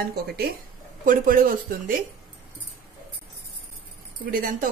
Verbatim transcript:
దానికి ఒకటి పొడి పొడిగా వస్తుంది. ఇప్పుడు ఇదంతా